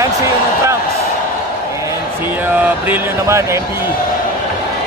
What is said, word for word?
Nancy and Franks. And si uh, Brilliant naman, M P.